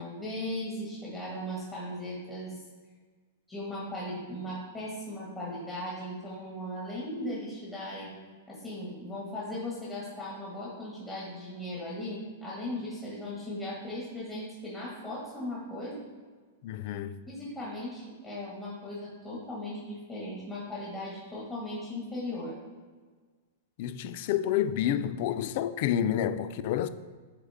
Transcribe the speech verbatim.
vez e chegaram umas camisetas de uma quali uma péssima qualidade, então além deles te darem assim, vão fazer você gastar uma boa quantidade de dinheiro ali, além disso eles vão te enviar três presentes que na foto são uma coisa, Uhum. fisicamente é uma coisa totalmente diferente, uma qualidade totalmente inferior. Isso tinha que ser proibido, pô. Isso é um crime, né? Porque olha